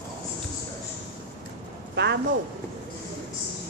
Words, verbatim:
Five more.